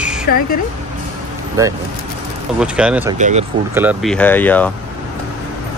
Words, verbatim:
Try करें? नहीं, कुछ कह नहीं सकते अगर फूड कलर भी है या